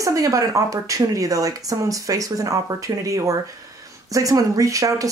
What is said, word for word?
Something about an opportunity though, like someone's faced with an opportunity, or it's like someone reached out to